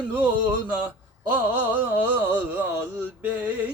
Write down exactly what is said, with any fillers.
Nuna al beni.